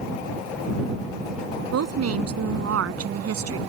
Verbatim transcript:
Both names loom large in the history